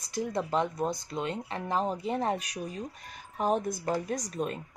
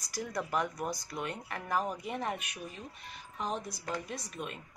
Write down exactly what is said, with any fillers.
still the bulb was glowing. And now again I'll show you how this bulb is glowing.